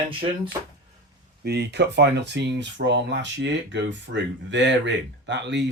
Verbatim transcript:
mentioned, the cup final teams from last year go through. They're in. That leaves